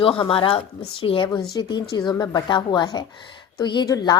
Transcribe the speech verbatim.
जो हमारा हिस्ट्री है वो हिस्ट्री तीन चीज़ों में बटा हुआ है। तो ये जो लास्ट